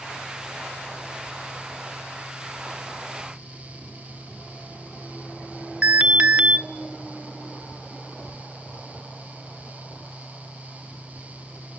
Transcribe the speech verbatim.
(no speech)